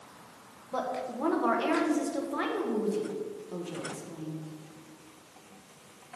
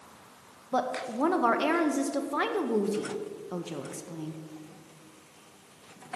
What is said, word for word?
But one of our errands is to find a Woozy, Ojo explained.